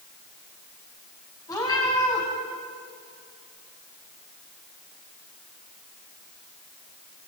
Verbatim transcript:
(no speech)